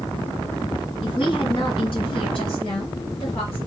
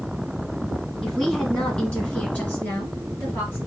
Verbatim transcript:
If we had not interfered just now, the fox